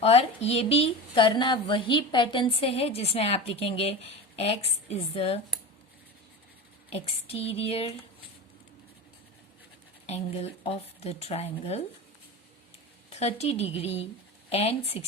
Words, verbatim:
और ये भी करना वही पैटर्न से है जिसमें आप लिखेंगे x is the exterior angle of the triangle, thirty degree and